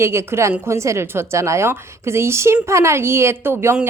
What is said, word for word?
에게 그러한 권세를 줬잖아요. 그래서 이 심판할 이에 또 명령